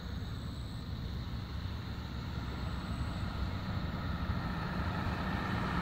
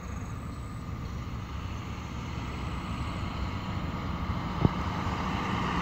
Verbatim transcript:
(no speech)